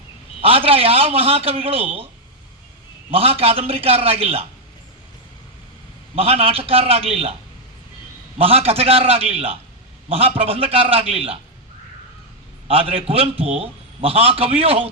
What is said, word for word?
ಆದ್ರೆ ಯಾವ ಮಹಾಕವಿಗಳು ಮಹಾ ಕಾದಂಬರಿಕಾರರಾಗಿಲ್ಲ, ಮಹಾ ನಾಟಕಕಾರರಾಗಲಿಲ್ಲ, ಮಹಾ ಕಥೆಗಾರರಾಗಲಿಲ್ಲ, ಮಹಾ ಪ್ರಬಂಧಕಾರರಾಗಲಿಲ್ಲ. ಆದರೆ ಕುವೆಂಪು ಮಹಾಕವಿಯೂ ಹೌದು.